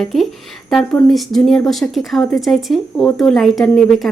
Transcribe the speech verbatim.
তারপর miss junior বসাককে খাওয়াতে চাইছে, ও তো লাইটার নেবে